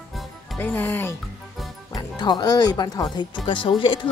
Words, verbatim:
Đây này, bạn thỏ ơi, bạn thỏ thấy chú cá sấu dễ thương.